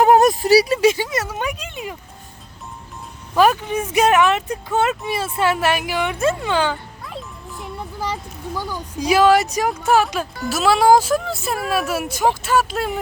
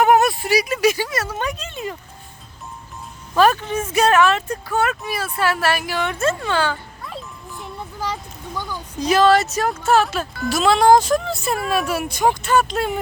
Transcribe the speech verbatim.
Baba sürekli benim yanıma geliyor. Bak Rüzgar artık korkmuyor senden, gördün mü? Ay, senin adın artık Duman olsun. Ya çok tatlı. Duman olsun mu senin adın? Çok tatlıymış.